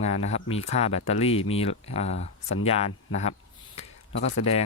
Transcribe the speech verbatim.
งานนะครับมีค่าแบตเตอรี่มีสัญญาณนะครับแล้วก็แสดง